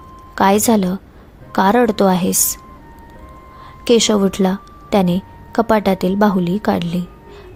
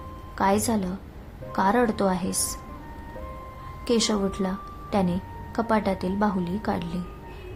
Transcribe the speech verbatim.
काय झालं? का रडतो आहेस? केशव उठला. त्याने कपाटातील बाहुली काढली.